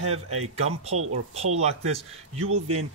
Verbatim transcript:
have a gum pole or a pole like this, you will then